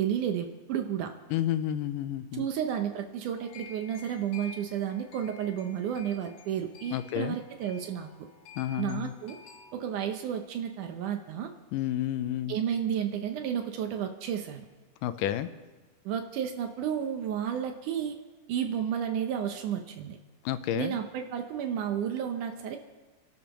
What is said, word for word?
తెలియలేదు ఎప్పుడు కూడా. హుహుహుహుహుహు. చూసేదాన్ని ప్రతి చోట ఎక్కడికి వెళ్ళినా సరే బొమ్మలు చూసేదాన్ని. కొండపల్లి బొమ్మలు అనేవారు పేరు. ఓకే. ఇక్కడి వరకే తెలుసు నాకు. ఆహాహా! నాకు ఒక వయసు వచ్చిన తర్వాత హ్మ్. హ్మ్. హ్మ్. ఏమైంది అంటే గనక నేను ఒక చోట వర్క్ చేశాను. ఓకే. వర్క్ చేసినప్పుడు వాళ్ళకి ఈ బొమ్మలనేది అవసరం వచ్చింది. ఓకే. నేను అప్పటి వరకు మేము మా ఊర్లో ఉన్నా సరే